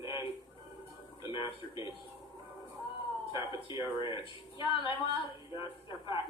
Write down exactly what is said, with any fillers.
And the masterpiece, Tapatío Ranch. Yum, I want. You got to step back.